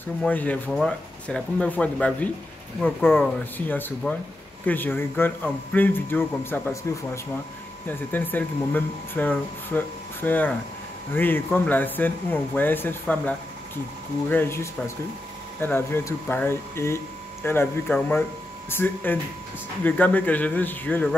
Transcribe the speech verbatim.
Parce que moi, j'ai vraiment, c'est la première fois de ma vie, ou encore sur Yasobon, que je rigole en pleine vidéo comme ça, parce que franchement, il y a certaines scènes qui m'ont même fait, fait, fait rire, comme la scène où on voyait cette femme-là qui courait juste parce que elle a vu un truc pareil et elle a vu carrément le gamin que j'ai joué le